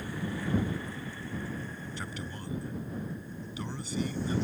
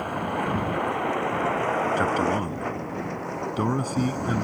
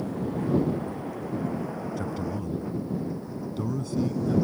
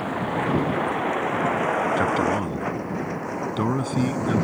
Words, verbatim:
Chapter one. Dorothy and